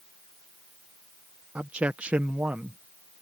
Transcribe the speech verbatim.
Objection one.